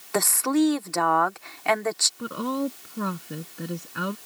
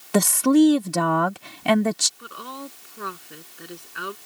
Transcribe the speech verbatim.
the sleeve dog, and the ch- But all profit that is out